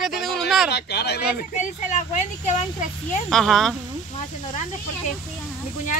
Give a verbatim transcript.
que tienen un lunar. Eso que dice la Wendy que van creciendo. Ajá. Uh-huh. Van haciendo grandes porque sí, mi cuñada